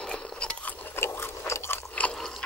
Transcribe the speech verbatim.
(no speech)